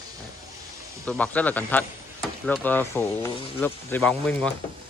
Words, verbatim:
Tôi bọc rất là cẩn thận. Lớp uh, phủ lớp giấy bóng bên ngoài